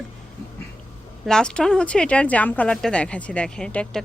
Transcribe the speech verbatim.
last one হচ্ছে এটার জাম কালারটা দেখাচ্ছি, দেখেন এটা একটা